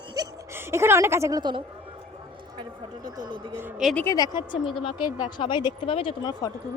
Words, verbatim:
এখানে অনেক আছে, এগুলো তোলো। আরে ফটোটা তোলো, এদিকে এদিকে দেখাচ্ছে, আমি তোমাকে সবাই দেখতে পাবে যে তোমার ফটো তুলে